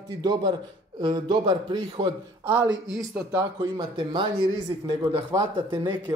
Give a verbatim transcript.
dobar, dobar prihod, ali isto tako imate manji rizik nego da hvatate neke